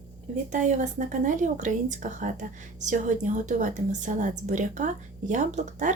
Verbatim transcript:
Вітаю вас на каналі Українська хата. Сьогодні готуватиму салат з буряка, яблук та